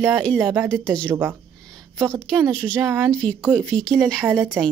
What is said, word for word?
إلا بعد التجربة، فقد كان شجاعا في في كلا الحالتين.